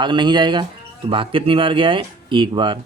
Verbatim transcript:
भाग नहीं जाएगा, तो भाग कितनी बार गया है, एक बार।